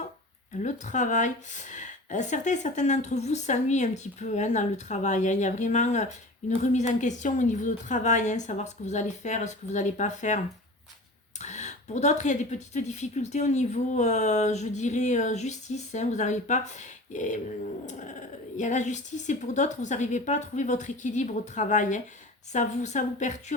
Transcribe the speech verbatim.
le travail. Euh, certains et certaines d'entre vous s'ennuient un petit peu hein, dans le travail. Hein. Il y a vraiment euh, une remise en question au niveau du travail, hein, savoir ce que vous allez faire, ce que vous n'allez pas faire. Pour d'autres, il y a des petites difficultés au niveau, euh, je dirais, euh, justice. Hein, vous n'arrivez pas... Euh, il y a la justice et pour d'autres, vous n'arrivez pas à trouver votre équilibre au travail. Hein. Ça vous, ça vous perturbe.